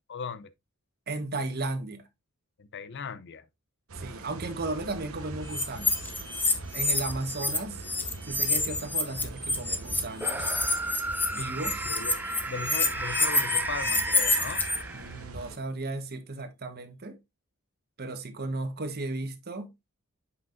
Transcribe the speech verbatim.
¿O dónde? En Tailandia. En Tailandia. Sí, aunque en Colombia también comemos gusanos. En el Amazonas, sí sé que hay ciertas poblaciones que comen gusanos vivos. Sí, debe, debe ser, debe ser árboles de palma, creo, No sabría decirte exactamente, pero sí conozco y sí he visto.